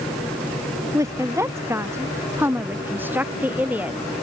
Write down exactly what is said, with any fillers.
With the Z scarter, Homer would construct the Iliad.